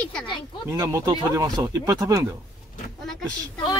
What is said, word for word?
みんな元を取りましょう。いっぱい食べるんだよ。お腹すいた。